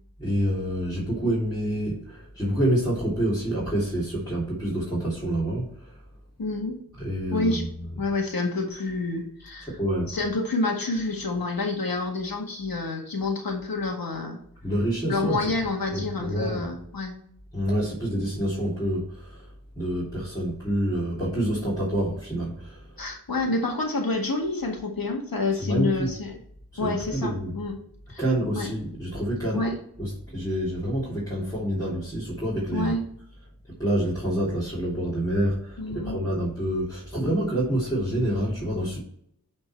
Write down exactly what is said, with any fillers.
Et euh, j'ai beaucoup aimé, j'ai beaucoup aimé Saint-Tropez aussi. Après, c'est sûr qu'il y a un peu plus d'ostentation là-bas. Mhm. Et Oui, euh, je- ouais, ouais, c'est un peu plus, ça- ouais, c'est un peu plus matu vu sûrement. Et là, il doit y avoir des gens qui, euh, qui montrent un peu leur, euh, de richesse, leurs ouais, c'est moyens, on va dire, un peu. ouais, euh, ouais. ouais, c'est plus des destinations un peu de personnes plus, euh, pas plus ostentatoires au final. Ouais, mais par contre, ça doit être joli, Saint-Tropez, hein. Ça, C'est c'est une, magnifique. c'est... C'est une Ouais, c'est très belle ça. ville. Mm. Cannes Ouais, aussi, j'ai trouvé Cannes, ouais, j'ai j'ai vraiment trouvé Cannes formidable aussi, surtout avec les, ouais. les plages, les transats là sur le bord des mers, les Mm. promenades un peu. Je trouve vraiment que l'atmosphère générale, tu vois, dans le sud.